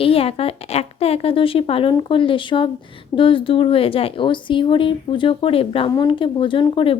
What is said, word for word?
এই একা একটা একাদশী পালন করলে সব দোষ দূর হয়ে যায় ও শ্রীহরির পুজো করে ব্রাহ্মণকে ভোজন করে